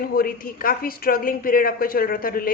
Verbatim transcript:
हो रही थी, काफ़ी स्ट्रगलिंग पीरियड आपका चल रहा था रिलेशन